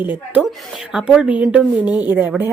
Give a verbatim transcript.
ത്തും അപ്പോൾ വീണ്ടും ഇനി ഇത് എവിടെ